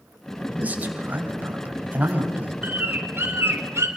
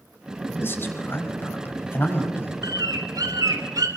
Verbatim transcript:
This is what I'm about, and I am